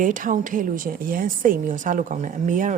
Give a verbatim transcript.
ဲထောင်းထဲလို့ရှင်အရန်စိတ်မျိုးစားလို့ကောင်းတယ်အမေကတော့